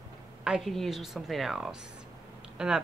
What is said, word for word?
I can use with something else. And that